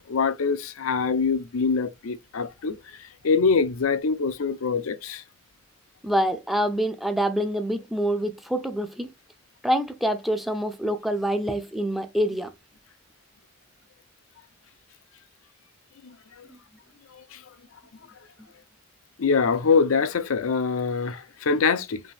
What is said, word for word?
What else have you been up, it, up to? Any exciting personal projects? Well, I've been uh, dabbling a bit more with photography, trying to capture some of local wildlife in my area. Yeah, oh, that's a fa- uh, fantastic.